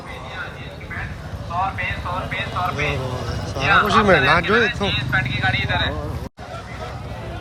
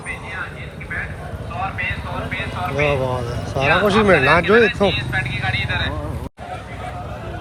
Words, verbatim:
ਸਾਰਾ ਕੁਝ ਹੀ ਮਿਲਣਾ ਜੋ ਇੱਥੋਂ।